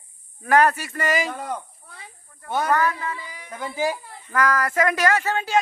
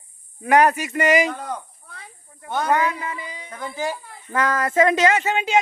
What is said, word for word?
Nah, six nih. One, seventy. Nah, seventy ya, seventy ya.